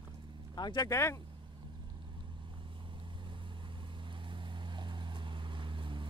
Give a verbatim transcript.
Thằng check tiếng.